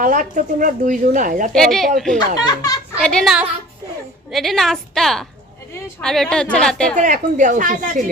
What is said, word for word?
আলাক তো তোমরা দুইজনাই যাতে অল্প অল্প লাগে এটা না এটা নাস্তা আর ওটা হচ্ছে রাতে এখন দেওয়া উচিত ছিল